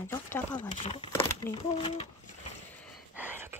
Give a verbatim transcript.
좀 작아가지고. 그리고 이렇게